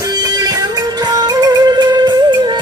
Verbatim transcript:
(no speech)